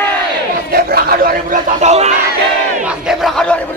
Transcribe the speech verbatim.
Paski Braka dua ribu dua puluh satu. Paski Braka dua ribu dua puluh satu.